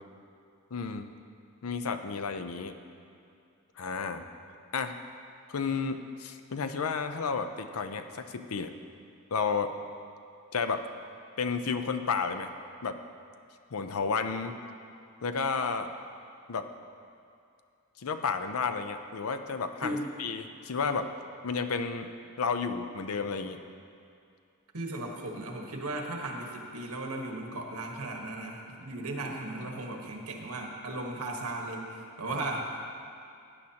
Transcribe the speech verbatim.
อืมมีสัตว์มีอะไรอย่างนี้อ่าอ่ะคุณคุณแทนคิดว่าถ้าเราแบบติดเกาะอย่างเงี้ยสักสิบปีเนี่ยเราจะแบบเป็นฟิลคนป่าเลยไหมแบบโหนเถาวัลย์แล้วก็แบบคิดว่าป่าเป็นบ้านอะไรเงี้ยหรือว่าจะแบบผ่านคือสิบปีคิดว่าแบบมันยังเป็นเราอยู่เหมือนเดิมอะไรอย่างงี้คือสำหรับผมนะผมคิดว่าถ้าผ่านไปสิบปีแล้วเราอยู่บนเกาะล้างขนาดนั้นนะอยู่ได้นานขนาดนั้นเราคงแบบแข็งแกร่งมากอารมณ์ทาซานเลยแบบว่า